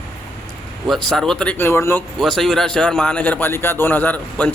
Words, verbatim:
व सार्वत्रिक निवडणूक वसई विरार शहर महानगरपालिका दोन हजार पंचवीस